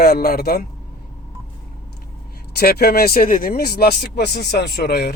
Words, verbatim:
ayarlardan T P M S dediğimiz lastik basınç sensörü ayarı.